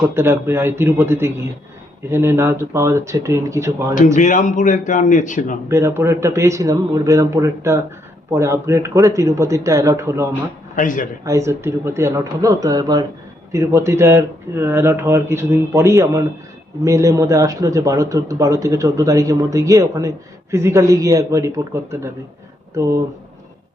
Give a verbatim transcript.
করতে লাগবে এই তিরুপতিতে গিয়ে। এখানে না পাওয়া যাচ্ছে ট্রেন, কিছু পাওয়া যাচ্ছে। বেরামপুরেরটা নিয়েছিলাম, বেরামপুরেরটা পেয়েছিলাম, ওর বেরামপুরেরটা পরে আপগ্রেড করে তিরুপতিটা অ্যালট হলো আমার। আইজারে আইজার তিরুপতি অ্যালট হলো। তো এবার তিরুপতিটার অ্যালট হওয়ার কিছুদিন পরেই আমার মেলের মধ্যে আসলো যে বারো চোদ্দো বারো থেকে চোদ্দো তারিখের মধ্যে গিয়ে ওখানে ফিজিক্যালি গিয়ে একবার রিপোর্ট করতে লাগে। তো